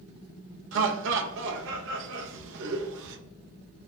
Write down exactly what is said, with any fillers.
(no speech)